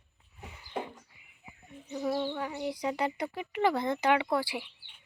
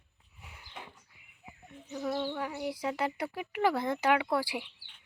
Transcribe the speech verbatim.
Guys અત્યારે તો કેટલો બધો તડકો છે.